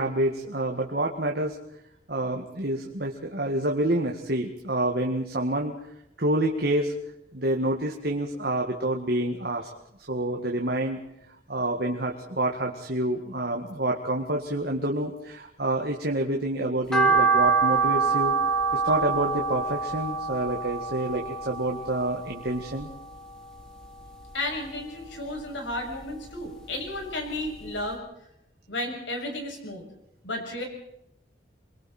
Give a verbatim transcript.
habits, uh, but what matters uh, is basi- uh, is a willingness. See, uh, when someone truly cares, they notice things uh, without being asked. So they remind uh, when hurts, what hurts you, um, what comforts you, and don't know uh, each and everything about you, like what motivates you. It's not about the perfection. So, like I say, like it's about the intention. And intention shows in the hard moments too. Anyone can be loved when everything is smooth, but